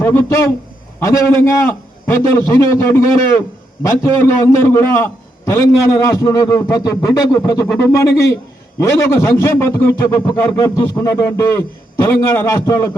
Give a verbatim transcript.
ప్రభుత్వం, అదేవిధంగా పెద్దలు శ్రీనివాస్ రెడ్డి గారు, మంత్రివర్గం అందరూ కూడా తెలంగాణ రాష్ట్రంలో ప్రతి బిడ్డకు ప్రతి కుటుంబానికి ఏదో ఒక సంక్షేమ పథకం ఇచ్చే గొప్ప కార్యక్రమం తీసుకున్నటువంటి తెలంగాణ రాష్ట్రంలో